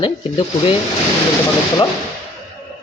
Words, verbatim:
কিন্তু খুবই উন্নত মানের ফলন।